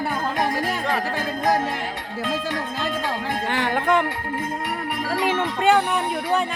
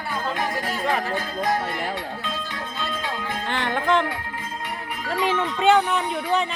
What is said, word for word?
เขาบอกไม่เนี่ยจะไปเป็นเพื่อนเนี่ยเดี๋ยวไม่สนุกนะจะบอกให้อ่าแล้วก็แล้วมีนมเปรี้ยวนอนอยู่ด้วยนะ